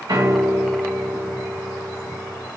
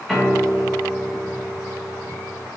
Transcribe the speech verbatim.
(no speech)